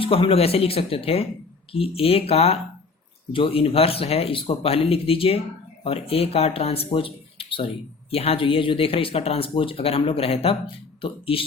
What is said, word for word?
इसको हम लोग ऐसे लिख सकते थे कि ए का जो इन्वर्स है इसको पहले लिख दीजिए और ए का ट्रांसपोज, सॉरी यहाँ जो ये जो देख रहे हैं इसका ट्रांसपोज अगर हम लोग रहे तब, तो इस